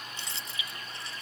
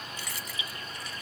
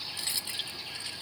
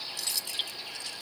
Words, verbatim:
(no speech)